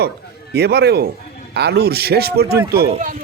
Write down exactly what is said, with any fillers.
এবারেও আলুর শেষ পর্যন্ত